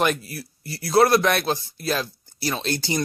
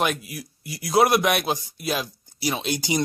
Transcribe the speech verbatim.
like you, you go to the bank with, you have, you know, eighteen